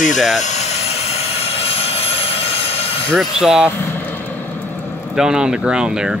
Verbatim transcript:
See that drips off down on the ground there.